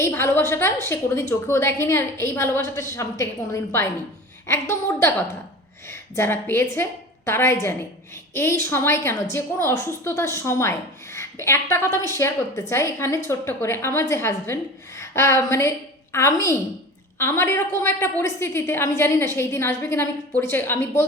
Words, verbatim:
এই ভালোবাসাটা সে কোনোদিন চোখেও দেখেনি, আর এই ভালোবাসাটা সে স্বামী থেকে কোনোদিন পায়নি। একদম মোদ্দা কথা, যারা পেয়েছে তারাই জানে এই সময় কেন, যে কোনো অসুস্থতার সময়। একটা কথা আমি শেয়ার করতে চাই এখানে ছোট্ট করে, আমার যে হাজব্যান্ড, মানে আমি আমার এরকম একটা পরিস্থিতিতে, আমি জানি না সেই দিন আসবে কিনা, আমি পরিচয় আমি বল